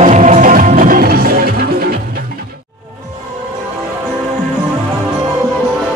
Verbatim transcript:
(no speech)